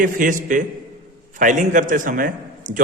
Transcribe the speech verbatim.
phase पे filing करते समय